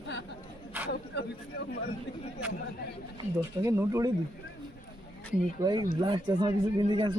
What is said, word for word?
दस टका नोट उड़े दी ग्लास चश्मा किसी पिंधि